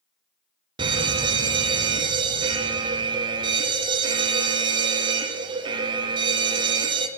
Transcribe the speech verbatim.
(no speech)